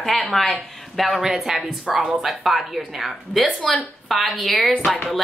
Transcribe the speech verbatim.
I've had my ballerina tabbies for almost like five years now. This one, five years, like the